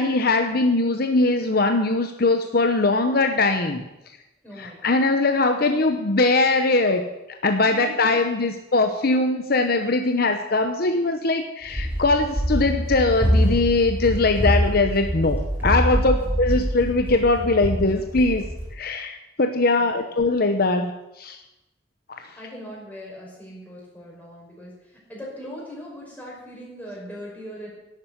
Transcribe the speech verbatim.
he has been using his one used clothes for longer time. Oh my God. And I was like, how can you bear it? And by that time, these perfumes and everything has come. So he was like, college student, uh, Didi, it is like that. And I was like, no, I'm also a college student. We cannot be like this, please. But yeah, it was like that. I cannot wear a same clothes for long because the clothes, you know, would start feeling uh, dirtier.